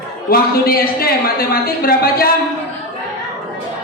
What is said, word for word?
Waktu di S D matematik berapa jam?